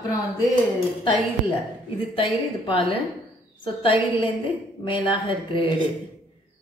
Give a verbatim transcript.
அப்புறம் வந்து தயிரில் இது தயிர் இது பால். ஸோ தயிர்லேருந்து மேலாக இருக்கிற எடு